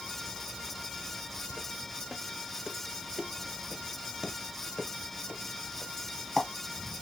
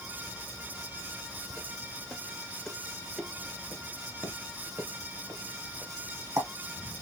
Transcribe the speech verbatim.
(no speech)